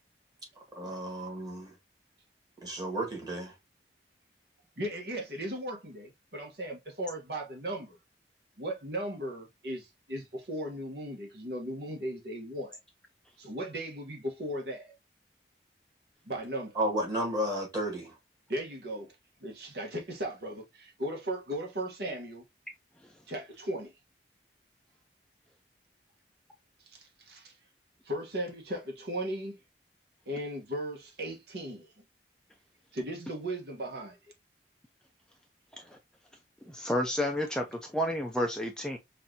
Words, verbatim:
Um, it's your working day. Yeah, yes, it is a working day, but I'm saying as far as by the number, what number is is before New Moon Day? Because you know New Moon Day is day one. So what day would be before that? By number. Oh, what number? Uh, thirty. There you go. Let's now check this out, brother. Go to first. Go to First Samuel, chapter twenty. First Samuel chapter twenty and verse eighteen. So this is the wisdom behind it. First Samuel chapter twenty and verse eighteen.